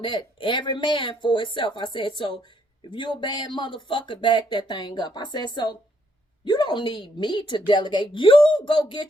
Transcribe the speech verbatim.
that every man for himself. I said, so if you're a bad motherfucker, back that thing up. I said, so you don't need me to delegate. You go get